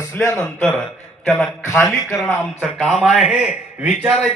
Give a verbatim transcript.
बसल्यानंतर त्याला खाली करणं आमचं काम आहे. विचारायचं